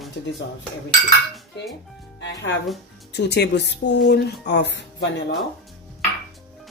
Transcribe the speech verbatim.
to dissolve everything. Okay, I have two tablespoons of vanilla.